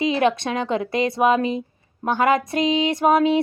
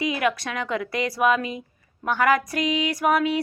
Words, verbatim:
ती रक्षण करते स्वामी. महाराज श्री स्वामी